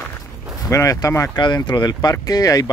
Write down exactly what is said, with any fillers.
Bueno, ya estamos acá dentro del parque. Hay